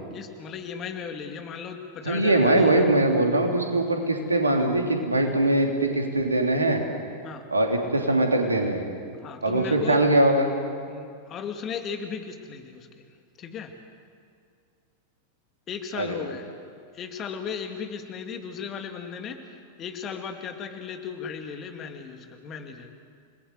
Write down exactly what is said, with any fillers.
किस मतलब ईएमआई में ले लिया, मान लो पचास हजार ईएमआई, वही मैं बोल रहा हूँ, उसके ऊपर किस्तें मांग दी कि भाई तुम्हें इतने किस्तें देने हैं हाँ और इतने समय तक देने हैं, हाँ तो मेरे को चल गया होगा और उसने एक भी किस्त नहीं दी उसकी, ठीक है, एक साल हो गए, एक साल हो गए एक भी किस्त नहीं दी। दूसरे वाले बंदे ने एक साल बाद कहता कि ले तू घड़ी ले ले, मैं नहीं यूज कर, मैं नहीं ले